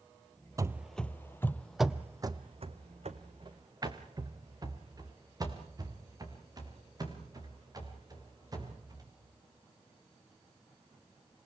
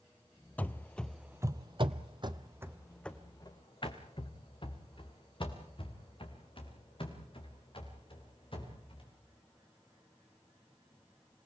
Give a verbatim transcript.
(no speech)